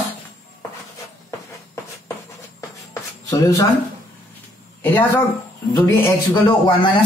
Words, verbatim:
Solution. It has a যদি x equal to one minus